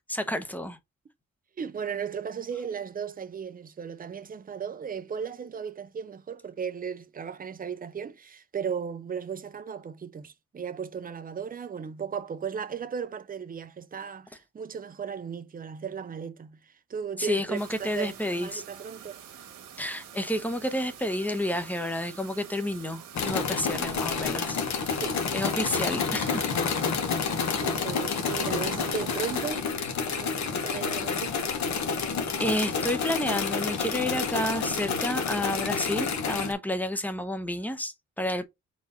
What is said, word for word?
sacar todo. Bueno, en nuestro caso siguen las dos allí en el suelo. También se enfadó, de ponlas en tu habitación mejor porque él él trabaja en esa habitación, pero las voy sacando a poquitos. Ella ha puesto una lavadora, bueno, poco a poco. Es la, es la peor parte del viaje. Está mucho mejor al inicio, al hacer la maleta. ¿Tú Sí, tienes es como que previsto te hacer la despedís. maleta pronto? Es que como que te despedís del viaje, ¿verdad? Es como que terminó mis vacaciones, más o menos. Es oficial. Pues sí, ¿te lo vas a hacer pronto? ¿Hay algo así? Eh, estoy planeando, me quiero ir acá cerca a Brasil, a una playa que se llama Bombiñas, para el